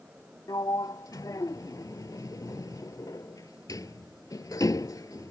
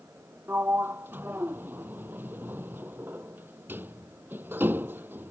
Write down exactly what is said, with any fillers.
Doors closed.